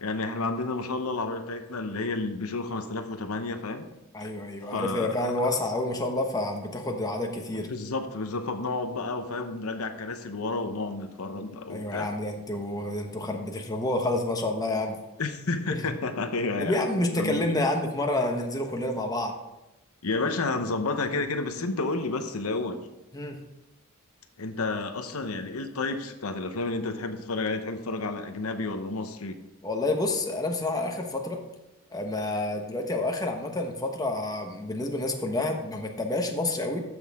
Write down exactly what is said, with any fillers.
يعني احنا عندنا ما شاء الله العربيه بتاعتنا اللي هي البيجو خمسة آلاف وثمانية، فاهم؟ ايوه ايوه عارف، هي فعلا واسعه قوي ما شاء الله، فبتاخد عدد كتير. بالظبط بالظبط، فبنقعد بقى وفاهم بنرجع الكراسي لورا ونقعد نتفرج بقى ايوه يا عم، وبتاع. ده انتوا انتوا خرب بتخربوها خالص ما شاء الله يا عم. ايوه طب يا يا عم عم، مش الحمد تكلمنا يا لله. عم في مره ننزلوا كلنا مع بعض؟ يا باشا هنظبطها كده كده، بس انت قول لي بس الاول، مم. انت اصلا يعني ايه التايبس بتاعت الافلام اللي انت بتحب تتفرج عليها؟ تحب تتفرج على اجنبي ولا مصري؟ والله بص، انا بصراحه اخر فتره، ما دلوقتي او اخر عامه فتره، بالنسبه للناس كلها ما بتتابعش مصر قوي.